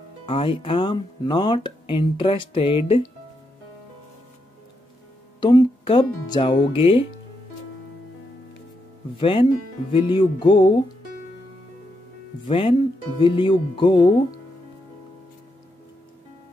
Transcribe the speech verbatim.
I am not interested. तुम कब जाओगे? When will you go? When will you go?